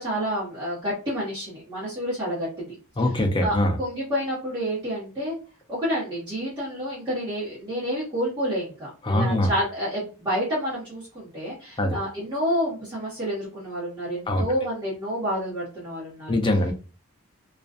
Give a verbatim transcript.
చాలా ఆహ్, గట్టి మనిషిని. మనసు గూడా చాలా గట్టిది. ఓకే. ఓకే. ఆహ్, ఆ! కుంగిపోయినప్పుడు ఏంటి అంటే, ఒకటండి జీవితంలో ఇంకా నేనేవి నేనేమి కోల్పోలే ఇంకా. ఆహ్, చా ఆ! ఆహ్, బయట మనం చూసుకుంటే అదే. ఆహ్, ఎన్నో సమస్యలు ఎదుర్కొన్న వాళ్ళున్నారు. ఎంతో అవునండి. మంది ఎన్నో బాధలు పడుతున్న వాళ్ళున్నారు. నిజంగానే.